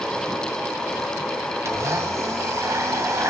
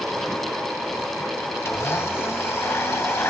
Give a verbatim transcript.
(no speech)